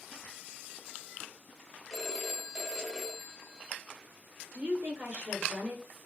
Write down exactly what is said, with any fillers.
Do you think I should have done it